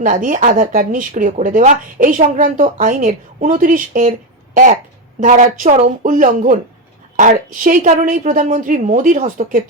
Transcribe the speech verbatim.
না দিয়ে আধার কার্ড নিষ্ক্রিয় করে দেওয়া এই সংক্রান্ত আইনের উনত্রিশ এর এক ধারার চরম উল্লঙ্ঘন। আর সেই কারণেই প্রধানমন্ত্রী মোদীর হস্তক্ষেপ